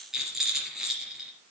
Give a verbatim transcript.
(no speech)